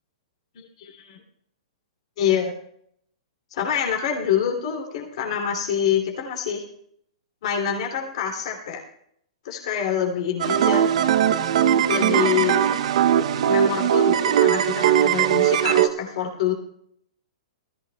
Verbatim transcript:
Iya, sama enaknya dulu tuh mungkin karena masih kita masih mainannya kan kaset ya, terus kayak lebih ini aja, lebih memorable gitu karena kita kan dengerin musik harus effort dulu.